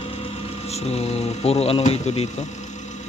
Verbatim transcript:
So puro ano ito dito,